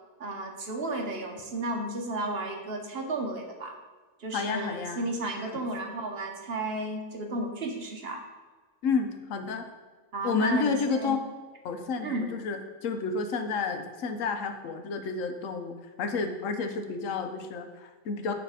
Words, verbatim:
呃植物类的游戏，那我们接下来玩一个猜动物类的吧。就好呀，好呀。是心里想一个动物，然后我来猜这个动物具体是啥。嗯，好的。我好，那们对这个动物先，有限制吗？就嗯，是就是，比如说现在现在还活着的这些动物，而且而且是比较就是就比较